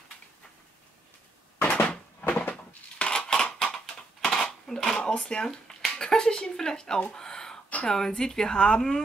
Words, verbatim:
Und einmal ausleeren. Könnte ich ihn vielleicht auch. Ja, man sieht, wir haben